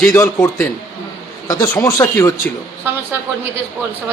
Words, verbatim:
যে দল করতেন তাতে সমস্যা কি হচ্ছিল? সমস্যা কর্মীদের